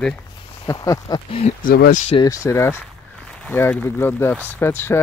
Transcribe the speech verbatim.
Zobaczcie jeszcze raz, jak wygląda w swetrze.